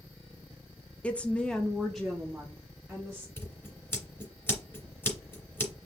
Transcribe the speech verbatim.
It's Man War Gentleman, and this